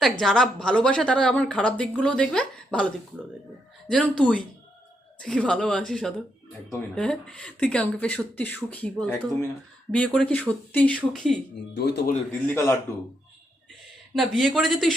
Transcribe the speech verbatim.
দেখ যারা ভালোবাসে তারা আমার খারাপ দিকগুলোও দেখবে, ভালো দিকগুলোও দেখবে। যেরকম তুই তুই কি ভালোবাসিস সাধু? একদমই না। হ্যাঁ, তুই কি আমাকে পেয়ে সত্যি সুখী বলতো? একদমই না। বিয়ে করে কি সত্যি সুখী? ওই তো বলি দিল্লি কা লাড্ডু। না, বিয়ে করে যে তুই